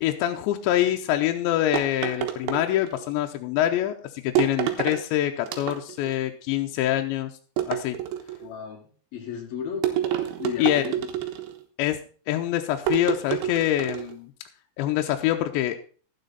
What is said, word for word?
Y están justo ahí saliendo del primario y pasando a la secundaria, así que tienen trece, catorce, quince años, así. Wow. ¿Y es duro? Y es, es, es un desafío, ¿sabes qué? Es un desafío porque